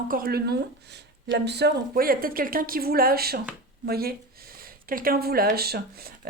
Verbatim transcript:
encore le nom, l'âme sœur. Donc, vous voyez, il y a peut-être quelqu'un qui vous lâche. Vous voyez, quelqu'un vous lâche.